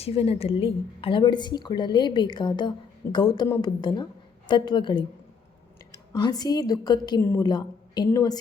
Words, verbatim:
ಜೀವನದಲ್ಲಿ ಅಳವಡಿಸಿಕೊಳ್ಳಲೇಬೇಕಾದ ಗೌತಮ ಬುದ್ಧನ ತತ್ವಗಳಿವು. ಆಸೆಯೇ ದುಃಖಕ್ಕೆ ಮೂಲ ಎನ್ನುವ